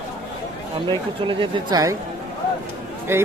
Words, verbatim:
আমরা একটু চলে যেতে চাই